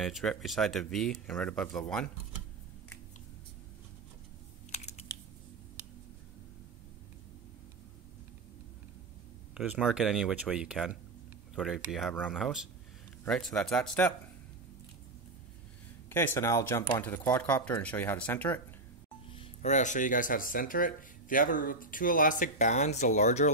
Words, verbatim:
It's right beside the V and right above the one. Just mark it any which way you can, whatever you have around the house. Right, so that's that step. Okay, so now I'll jump onto the quadcopter and show you how to center it. Alright, I'll show you guys how to center it. If you have a two elastic bands, the larger